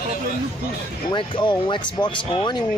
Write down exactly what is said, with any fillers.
Um, oh, um Xbox One, um